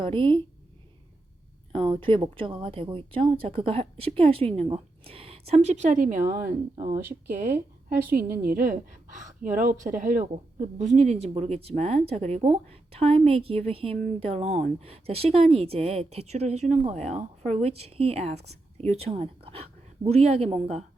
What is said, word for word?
이 어, 뒤에 목적어가 되고 있죠. 자, 그가 하, 쉽게 할 수 있는 거. 서른 살이면 어, 쉽게 할 수 있는 일을 막 열아홉 살에 하려고. 무슨 일인지 모르겠지만. 자, 그리고 time may give him the loan. 자, 시간이 이제 대출을 해주는 거예요. for which he asks. 요청하는 거. 막 무리하게 뭔가